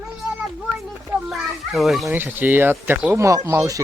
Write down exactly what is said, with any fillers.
मनीषाची आत्या को मावशी